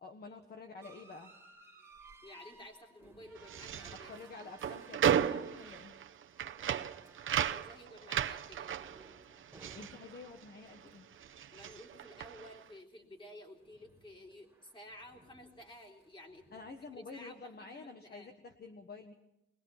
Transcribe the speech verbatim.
اه امال هتفرج على ايه بقى؟ يعني انت عايز تاخد الموبايل يبقى معاك هتفرج على افلام انت عايزاه يقعد معايا قد ايه؟ لو قلت في الاول في, في البدايه قلت لك ساعه وخمس دقائق يعني انا عايزه الموبايل يفضل معايا، انا مش عايزاك تاخدي الموبايل